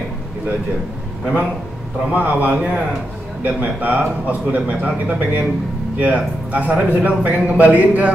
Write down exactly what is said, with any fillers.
gitu aja. Memang Trauma awalnya death metal, old school death metal, kita pengen ya kasarnya bisa bilang pengen ngembaliin ke